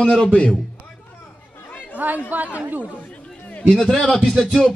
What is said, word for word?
не робив. Ганьба тим людям. І не треба після цього